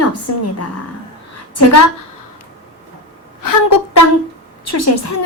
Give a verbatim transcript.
없습니다. 제가 한국 땅 출신